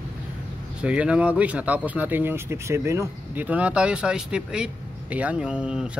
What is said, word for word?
So yan na mga guys, natapos natin yung step seven, no? Dito na tayo sa step eight. Ayan yung